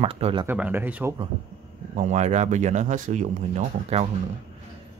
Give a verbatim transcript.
mặt thôi là các bạn đã thấy sốt rồi. Còn ngoài ra bây giờ nó hết sử dụng thì nó còn cao hơn nữa.